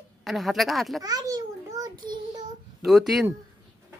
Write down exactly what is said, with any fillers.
अरे हाथ लगा, हाथ लगा। दो तीन दो तीन